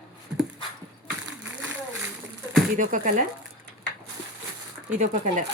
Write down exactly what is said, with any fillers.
ఇదొక కలర్, ఇదొక కలర్.